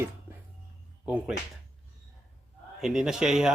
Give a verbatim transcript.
concrete. Hindi na siya